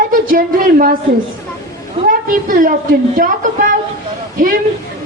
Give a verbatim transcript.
The general masses, what people often talk about him